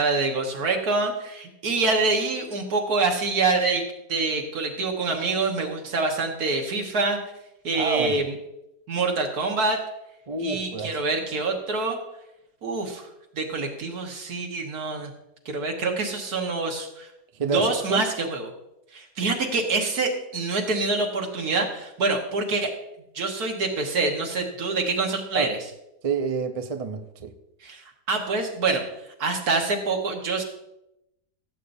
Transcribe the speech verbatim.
de Ghost Recon. Y ya de ahí, un poco así ya de, de colectivo con amigos, me gusta bastante FIFA, eh, ah, Mortal Kombat, uh, y pues. quiero ver qué otro. Uf, de colectivos sí, no, quiero ver, creo que esos son los dos más que juego. Fíjate que ese no he tenido la oportunidad, bueno, porque yo soy de P C, no sé tú, ¿de qué consola eres? Sí, eh, P C también, sí. Ah, pues, bueno, hasta hace poco yo